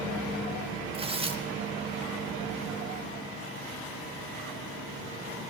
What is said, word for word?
(no speech)